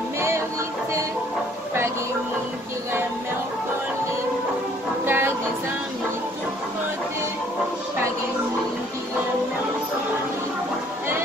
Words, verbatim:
mérité, pas de monde qui remet en coller, car des amis tout côté, pas de monde qui remet en coller.